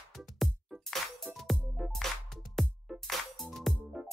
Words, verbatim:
(no speech)